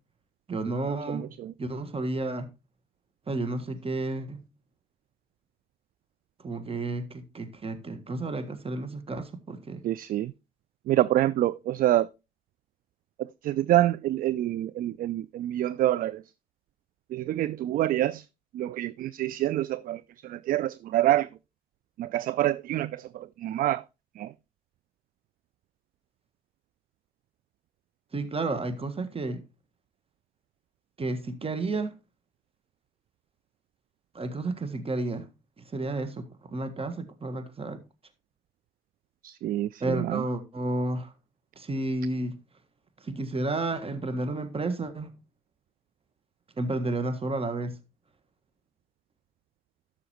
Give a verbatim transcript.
Yo Mucho, no, mucho. yo no sabía, o sea, yo no sé qué, como que, qué, qué, qué, qué cosa habría que hacer en esos casos, porque, Sí, sí. Mira, por ejemplo, o sea, a ti- si a ti te dan el, el, el, el, el millón de dólares, yo siento que tú harías lo que yo comencé diciendo, o sea, para el precio de la tierra, asegurar algo. Una casa para ti, una casa para tu mamá, ¿no? sí, claro, hay cosas que, que sí que haría, hay cosas que sí que haría, y sería eso, comprar una casa y comprar una casa. Sí, sí, man. Pero si, si quisiera emprender una empresa, emprendería una sola a la vez.